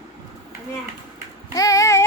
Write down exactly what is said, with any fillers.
Amen.